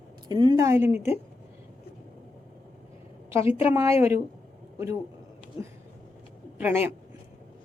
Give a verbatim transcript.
എന്തായാലും ഇത് പവിത്രമായ ഒരു ഒരു പ്രണയം.